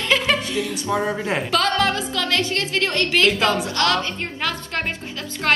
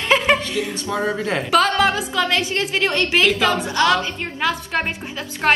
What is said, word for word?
Just getting smarter every day. But Marble Squad, make sure you guys video a big, big thumbs, thumbs up. up. If you're not subscribed, go ahead and subscribe.